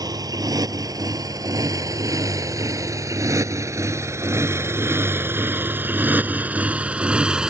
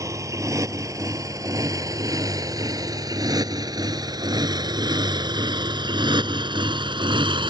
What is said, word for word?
(no speech)